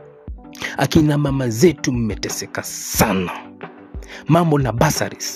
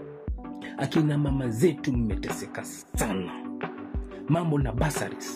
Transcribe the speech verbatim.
Akina mama zetu mmeteseka sana. Mambo na bursaries.